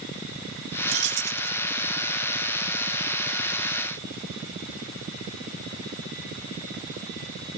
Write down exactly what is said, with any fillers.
(no speech)